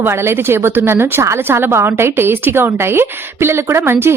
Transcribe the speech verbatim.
వడలైతే చేయబోతున్నాను. చాలా చాలా బాగుంటాయి, టేస్టీగా ఉంటాయి, పిల్లలకు కూడా మంచి